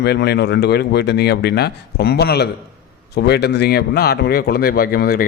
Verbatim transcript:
வேல்மலையனூர் ரெண்டு கோயிலுக்கு போயிட்டு வந்தீங்க அப்படின்னா ரொம்ப நல்லது. ஸோ போயிட்டு இருந்தீங்க அப்படின்னா ஆட்டோமேட்டிக்காக குழந்தை பாக்கியம் வந்து கிடைக்கும்.